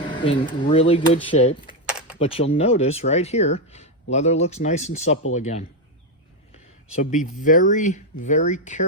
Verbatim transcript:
in really good shape. But you'll notice right here, leather looks nice and supple again. So be very, very careful.